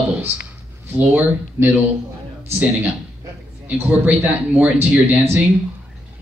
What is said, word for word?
levels: floor, middle, standing up. Incorporate that more into your dancing.